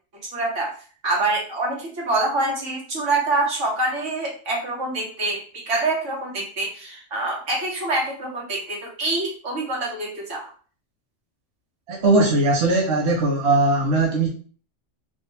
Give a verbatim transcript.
চূড়াটা। আবার অনেক ক্ষেত্রে বলা হয় যে চূড়াটা সকালে একরকম দেখতে, বিকালে একরকম দেখতে, আহ এক এক সময় এক এক রকম দেখতে। তো এই অভিজ্ঞতাগুলো একটু জানা। অবশ্যই আসলে আহ, দেখো, আহ, আমরা তুমি